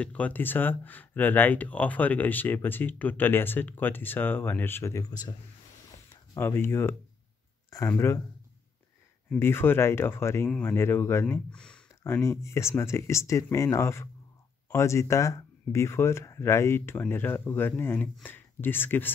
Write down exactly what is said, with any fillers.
कति छ र right offer गरिसकेपछि टोटल एसेट कति छ भनेर सोधेको छ। अब यो हाम्रो बिफोर राइट अफरिङ भनेर उ गर्ने अनि यसमा चाहिँ statement of Ajita before right भनेर उ गर्ने अनि डिस्क्रिप्सन